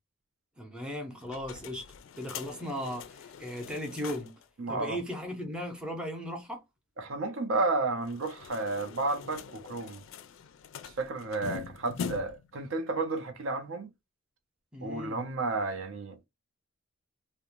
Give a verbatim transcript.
تمام خلاص قشطة كده خلصنا. آه، تالت يوم. طب ايه، ما في حاجة في دماغك في رابع يوم نروحها؟ احنا ممكن بقى نروح آه، بعد باك وكروم. مش فاكر، آه، كان حد، آه، كنت انت برضو اللي حكي لي عنهم، واللي مم. هم يعني